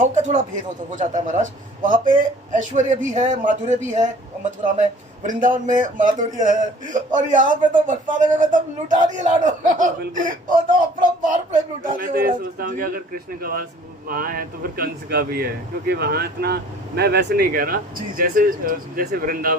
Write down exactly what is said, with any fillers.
का थोड़ा भेद हो, तो हो जाता है महाराज। वहाँ पे ऐश्वर्य भी है, माधुर्य भी है, मथुरा में, वृंदावन में माधुर्य है, और यहाँ पे तो भटकाने में मतलब लुटा नहीं लाडो, वो तो अपरंपार प्रेम लुटा। मैं तो ये सोचता हूँ कि अगर कृष्ण का वास वहाँ है तो फिर कंस का भी है, क्योंकि वहाँ इतना, मैं वैसे नहीं कह रहा, जैसे जैसे वृंदावन